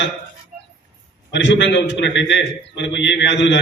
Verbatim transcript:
పరిశుభ్రంగా ఉంచుకున్నట్లయితే మనకు ఏ వ్యాధులు